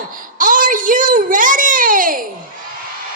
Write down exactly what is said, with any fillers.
Are you ready?